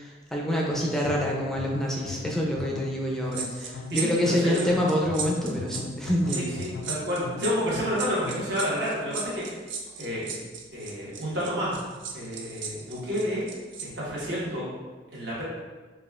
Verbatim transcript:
alguna cosita rara como a los nazis. Eso es lo que te digo yo ahora. Y Yo creo que ese ya es tema para otro momento, pero sí. sí, sí, tal cual. Tengo conversar con la nota porque esto se va a alargar. Lo que pasa es que, eh, eh, un dato más, eh, Bukele está ofreciendo en la